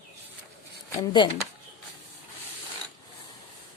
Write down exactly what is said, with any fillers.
And then